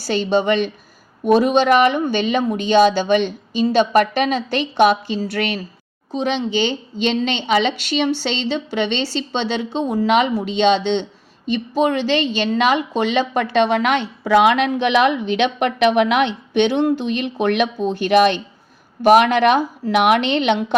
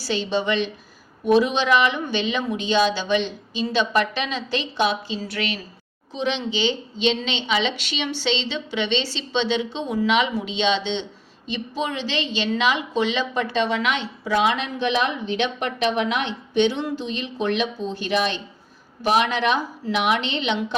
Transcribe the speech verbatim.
செய்பவள், ஒருவராலும் வெல்ல முடியாதவள், இந்த பட்டணத்தை காக்கின்றேன். குரங்கே, என்னை அலட்சியம் செய்து பிரவேசிப்பதற்கு உன்னால் முடியாது. இப்பொழுதே என்னால் கொல்லப்பட்டவனாய் பிராணன்களால் விடப்பட்டவனாய் பெருந்துயில் கொள்ளப் போகிறாய். வானரா, நானே லங்கா